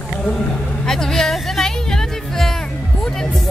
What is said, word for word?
Also wir sind eigentlich relativ äh, gut ins